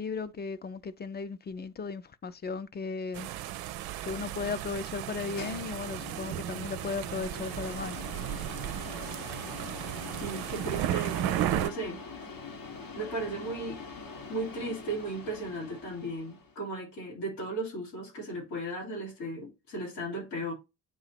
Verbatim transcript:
libro que como que tiene infinito de información que, que uno puede aprovechar para bien y bueno, supongo que también la puede aprovechar para mal. Sí, qué triste, no sé, me parece muy, muy triste y muy impresionante también, como de que de todos los usos que se le puede dar, se le, esté, se le está dando el peor.